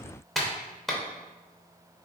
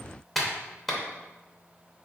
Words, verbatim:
(no speech)